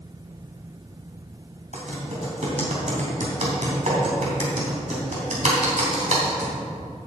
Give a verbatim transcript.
(no speech)